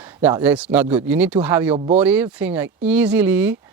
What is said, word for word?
Yeah, that's not good. You need to have your body feeling like easily